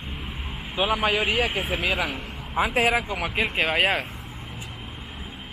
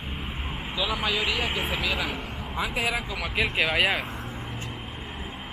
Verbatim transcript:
Son la mayoría que se miran. Antes eran como aquel que vaya